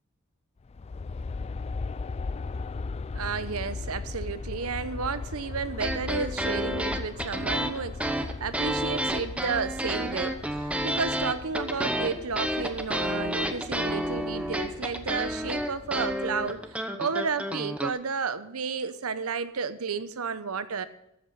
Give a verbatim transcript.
Ah, yes, absolutely. And what's even better is sharing it with someone who ex- appreciates it the same way. Because talking about it, laughing, no, uh, noticing little details like the shape of a cloud over a peak or the way sunlight gleams on water